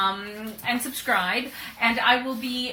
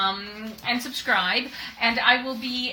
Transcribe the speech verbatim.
um, and subscribe, and I will be